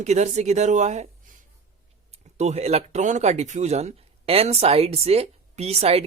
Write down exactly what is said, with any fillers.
किधर से किधर हुआ है, तो इलेक्ट्रॉन का डिफ्यूजन एन साइड से पी साइड